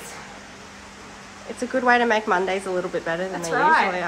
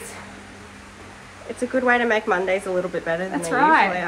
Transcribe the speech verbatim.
It's a good way to make Mondays a little bit better than That's they right. usually are.